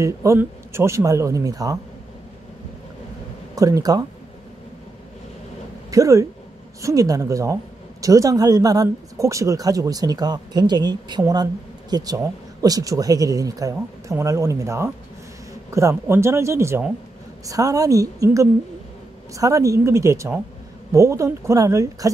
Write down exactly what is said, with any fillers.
은 조심할 은입니다. 그러니까 별을 숨긴다는 거죠. 저장할 만한 곡식을 가지고 있으니까 굉장히 평온하겠죠. 의식주가 해결이 되니까요. 평온할 운입니다. 그 다음 온전할 전이죠. 사람이 임금, 사람이 임금이 됐죠. 모든 권한을 가져